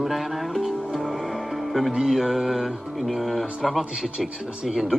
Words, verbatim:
rijden eigenlijk. We hebben die uh, een uh, strafmatische gecheckt. Dat is geen